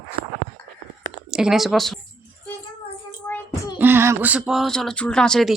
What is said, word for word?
এখানে এসে বসো। হ্যাঁ বসে পড়ো, চলো চুলটা আঁচড়ে দিই।